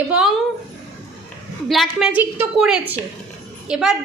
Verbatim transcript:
এবং black magic তো করেছে, এবার